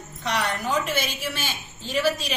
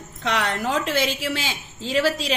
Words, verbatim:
note வரைக்குமே இருபத்தி